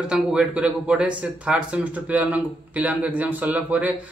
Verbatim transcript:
तांको वेट करने को पड़े से थर्ड सेमेस्टर पिला पिला एग्जाम सरला परे